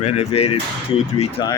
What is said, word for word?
Renovated two or three times.